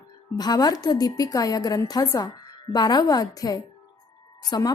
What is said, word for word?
भावार्थ दीपिका या ग्रंथाचा बारावा अध्याय समाप्त